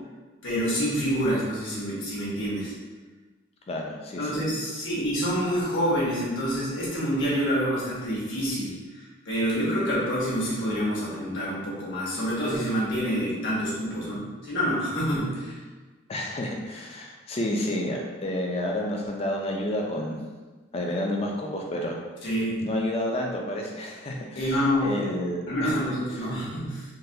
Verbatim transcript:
pero sin figuras, no sé si me, si me entiendes. Claro, sí, sí. Entonces, sí, y son muy jóvenes, entonces este mundial yo lo veo bastante difícil, pero yo creo que al próximo sí podríamos apuntar un poco más, sobre todo si se mantiene tantos cupos, ¿no? Si no, no. Sí, sí, eh, ahora nos han dado una ayuda con agregando más cupos, pero Sí, no ha ayudado tanto, parece. sí, no, no, El, al menos a nosotros no.